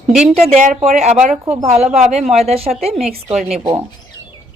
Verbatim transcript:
ডিমটা দেওয়ার পরে আবারও খুব ভালোভাবে ময়দার সাথে মিক্স করে নেব।